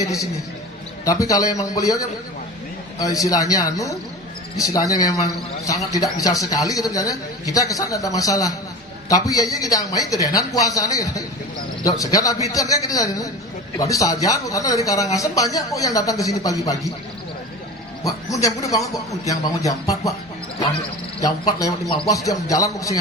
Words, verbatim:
di sini. Tapi kalau emang beliaunya uh, istilahnya anu, istilahnya memang sangat tidak bisa sekali gitu misalnya, kita kesana ada masalah. Tapi ya kita main kedenan kuasanya gitu. Dok segar nabitan kan kita gitu. Berarti saja karena dari Karangasem banyak kok yang datang ke sini pagi-pagi. Pak, mau jam udah bangun Pak, yang bangun jam empat Pak. Jam empat lewat lima belas jam jalan ke sini.